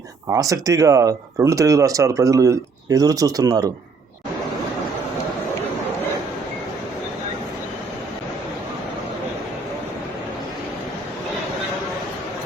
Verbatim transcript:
ఆసక్తిగా రెండు తెలుగు రాష్ట్రాల ప్రజలు ఎదురు చూస్తున్నారు.